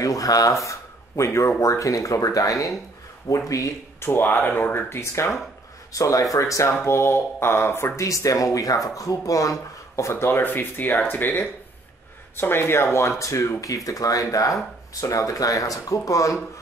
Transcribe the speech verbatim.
you have when you're working in Clover Dining would be to add an order discount. So like for example, uh, for this demo, we have a coupon of a dollar fifty activated. So maybe I want to give the client that. So now the client has a coupon